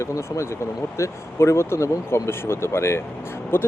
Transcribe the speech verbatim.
যে কোনো সময় যে কোনো মুহূর্তে পরিবর্তন এবং কম বেশি হতে পারে।